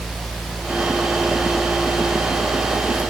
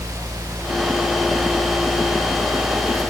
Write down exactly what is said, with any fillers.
(no speech)